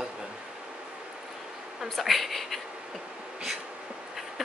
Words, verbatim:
husband. I'm sorry.